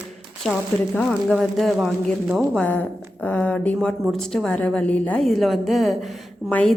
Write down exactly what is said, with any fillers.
Shop இருக்கா, அங்கே வந்து வாங்கியிருந்தோம். வ டிமார்ட் முடிச்சுட்டு வர வழியில். இதில் வந்து மைதா